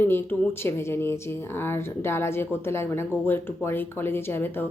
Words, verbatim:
নিয়ে একটু উচ্ছে ভেজে নিয়েছি। আর ডাল আজকে করতে লাগবে না, গগু একটু পরেই কলেজে যাবে, তো